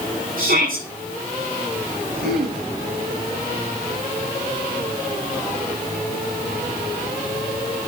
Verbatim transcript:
Shit.